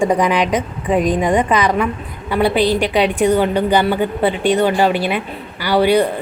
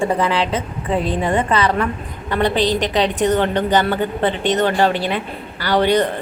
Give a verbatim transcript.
എടുക്കാനായിട്ട് കഴിയുന്നത്. കാരണം നമ്മൾ പെയിൻ്റൊക്കെ അടിച്ചത് കൊണ്ടും ഗമ്മൊക്കെ പുരട്ടിയത് കൊണ്ടും അവിടെ ഇങ്ങനെ ആ ഒരു